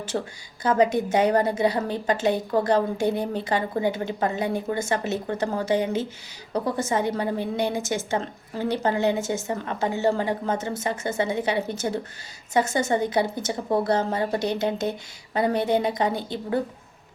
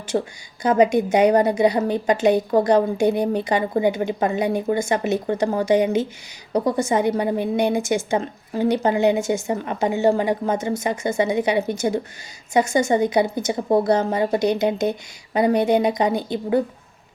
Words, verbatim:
కాబట్టి దైవానుగ్రహం మీ పట్ల ఎక్కువగా ఉంటేనే మీకు అనుకున్నటువంటి పనులన్నీ కూడా సఫలీకృతం అవుతాయండి. ఒక్కొక్కసారి మనం ఎన్నైనా చేస్తాం, ఎన్ని పనులైనా చేస్తాం, ఆ పనిలో మనకు మాత్రం సక్సెస్ అనేది కనిపించదు. సక్సెస్ అది కనిపించకపోగా మరొకటి ఏంటంటే మనం ఏదైనా కానీ ఇప్పుడు